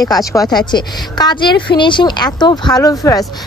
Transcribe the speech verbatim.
কাজ করা থাকছে, কাজের ফিনিশিং এত ভালো।